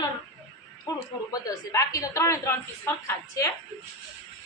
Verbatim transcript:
થોડું થોડું બદલશે, બાકી તો ત્રણે ત્રણ પીસ સરખા જ છે।